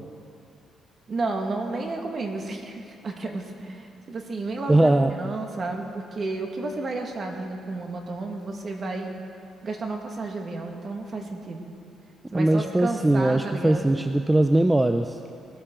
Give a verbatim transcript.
Não, não, nem recomendo, assim, aquelas, tipo assim, nem logo não, sabe? Porque o que você vai gastar vindo com o motorhome, você vai gastar numa passagem de avião, então não faz sentido. Você vai só Mas, se tipo assim, eu cansar, acho tá que faz ligado? sentido pelas memórias.